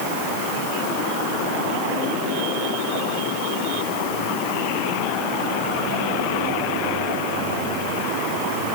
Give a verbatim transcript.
(no speech)